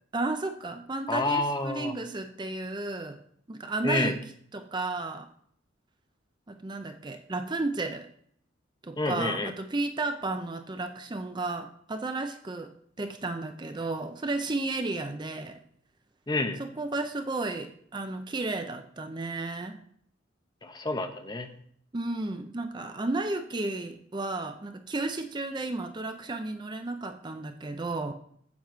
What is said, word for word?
ああ、そっか。ファンタジースプリングああ、スっていう、なんか、アナ雪ええ、とか、あとなんだっけ、ラプンツェルとうんうんか、あとうん。ピーターパンのアトラクションが新しくできたんだけど、それ新エリアで、うん。そこがすごい、あの、綺麗だったね。あ、そうなんだね。うん。なんか、アナ雪は、なんか休止中で今アトラクションに乗れなかったんだけど、